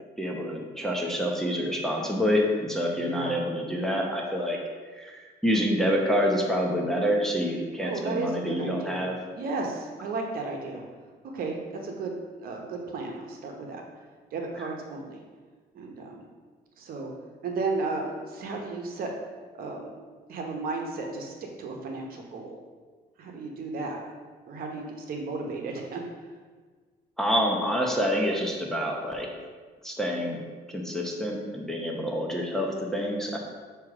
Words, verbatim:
be able to trust yourself to use it responsibly. And so if you're not able to do that, I feel like using debit cards is probably better, so you can't Oh, that spend is money a that good you don't idea. have. Yes, I like that idea. Okay, that's a good uh, good plan. I'll start with that. Debit cards only. And um, so, and then uh, s- how do you set um, have a mindset to stick to a financial goal? How do you do that, or how do you get, stay motivated? Um, honestly, I think it's just about like staying consistent and being able to hold yourself to things.